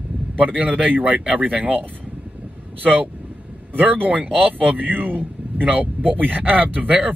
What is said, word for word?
but at the end of the day, you write everything off. So they're going off of you, you know, what we have to verify.